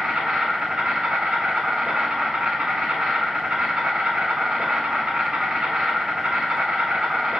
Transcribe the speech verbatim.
(no speech)